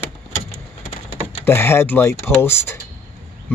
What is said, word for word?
the headlight post